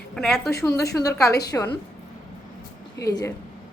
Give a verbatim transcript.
মানে এত সুন্দর সুন্দর কালেকশন। এই যে